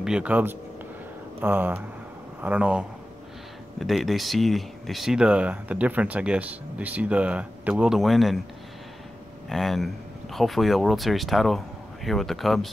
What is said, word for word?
Be a Cubs. Uh, I don't know. They they see they see the the difference. I guess they see the the will to win and and hopefully a World Series title here with the Cubs.